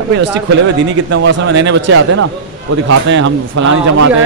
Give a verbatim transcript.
University खुले हुए दीनी कितने हुआ, में नए नए बच्चे आते हैं ना, वो दिखाते हैं हम फलानी जमात है।